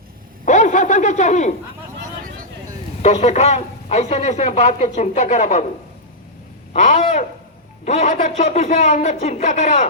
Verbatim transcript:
कौन शासन के चाहिए? तो खान ऐसे ऐसे बात के चिंता करा बाबू, और दो हजार चौबीस में हमने चिंता करा।